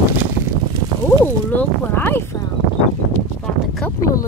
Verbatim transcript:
Oh, look what I found. Found a couple of